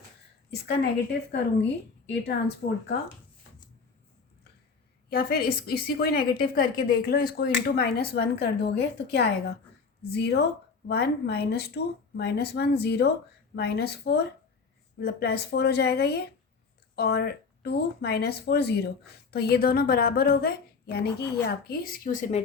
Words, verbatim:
इसका नेगेटिव करूँगी ए ट्रांसपोर्ट का, या फिर इस इसी को ही नेगेटिव करके देख लो, इसको इंटू माइनस वन कर दोगे तो क्या आएगा, zero one minus two minus one zero minus four मतलब प्लस फोर हो जाएगा ये, और टू माइनस फोर ज़ीरो, तो ये दोनों बराबर हो गए, यानी कि ये आपकी स्क्यू सिमेट्री